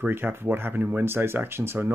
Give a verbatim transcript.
recap of what happened in Wednesday's action. So